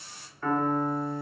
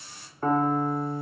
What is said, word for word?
(no speech)